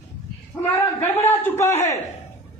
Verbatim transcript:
हमारा गड़बड़ा चुका है।